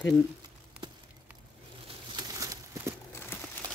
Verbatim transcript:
ขึ้น